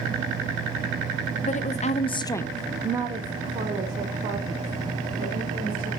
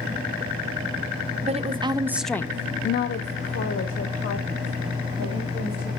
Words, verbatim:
But it was Adam's strength, not its correlative hardness, that influenced him